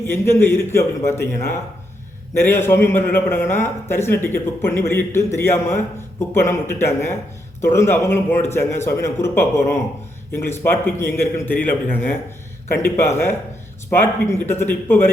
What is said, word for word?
எங்கெங்கே இருக்குது அப்படின்னு பார்த்தீங்கன்னா, நிறைய சுவாமிமார்கள் என்ன பண்ணாங்கன்னா தரிசன டிக்கெட் புக் பண்ணி வெளியிட்டு தெரியாமல் புக் பண்ணாமல் விட்டுட்டாங்க. தொடர்ந்து அவங்களும் ஃபோன் அடித்தாங்க, சுவாமி நாங்கள் குறிப்பாக போகிறோம், எங்களுக்கு ஸ்பாட் புக்கிங் எங்கே இருக்குன்னு தெரியல அப்படின்னாங்க. கண்டிப்பாக ஸ்பாட் புக்கிங் கிட்டத்தட்ட இப்போ வரை